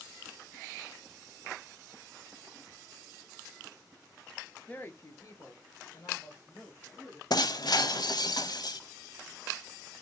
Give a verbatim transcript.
Very few people can almost milk through this.